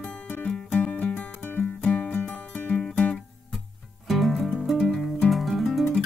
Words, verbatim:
(no speech)